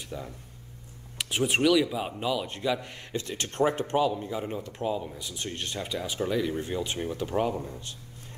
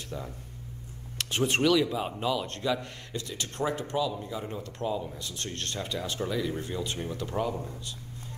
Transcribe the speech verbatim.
that. So it's really about knowledge. You got, if to, to correct a problem, you got to know what the problem is. And so you just have to ask Our Lady, reveal to me what the problem is.